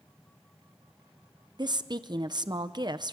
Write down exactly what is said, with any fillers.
This speaking of small gifts